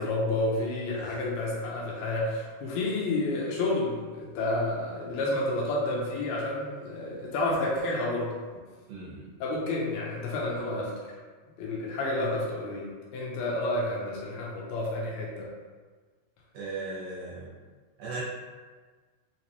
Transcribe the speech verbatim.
ربى، وفي حاجات انت عايز تحققها في الحياة، وفي شغل انت لازم تتقدم فيه عشان آه، تعرف تاكلها برضه. ابوك يعني اتفقنا ان هو افتر، ال- الحاجة اللي هتفطر دي انت رأيك يا هندسة ان احنا نحطها في انهي حتة؟ آه، انا